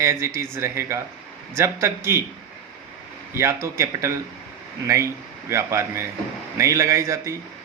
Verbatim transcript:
as it is रहेगा जब तक कि या तो कैपिटल नई व्यापार में नहीं लगाई जाती